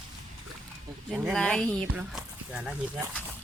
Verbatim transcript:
เป็นลายหีบเหรอจ้าลายหีบแล้ว